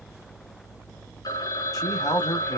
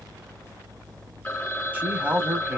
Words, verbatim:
She held her